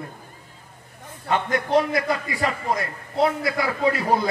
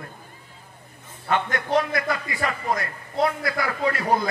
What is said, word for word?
আপনি কোন নেতার টি শার্ট পরেন, কোন নেতার কোডি